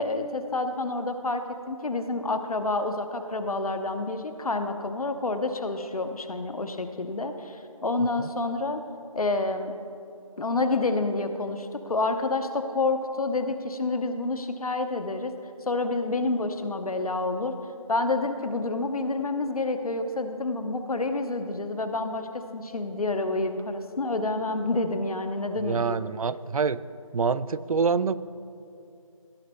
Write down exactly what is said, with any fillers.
E, tesadüfen orada fark ettim ki bizim akraba, uzak akrabalardan biri kaymakam olarak orada çalışıyormuş hani o şekilde. Ondan sonra e, ona gidelim diye konuştuk. Arkadaş da korktu. Dedi ki şimdi biz bunu şikayet ederiz. Sonra biz benim başıma bela olur. Ben dedim ki bu durumu bildirmemiz gerekiyor. Yoksa dedim bu parayı biz ödeyeceğiz ve ben başkasının çizdiği arabanın parasını ödemem dedim yani. Neden ödeyeyim? Yani man hayır, mantıklı olan da